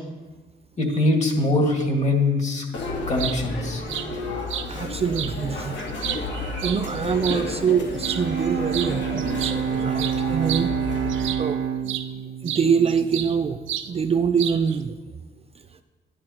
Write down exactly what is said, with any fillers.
It needs more humans connections. Absolutely. You know, I am also extremely very happy. Right? You know, uh, they like you know they don't even